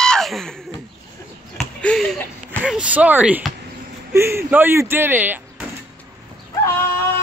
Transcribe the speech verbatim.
I'm sorry. No, you didn't.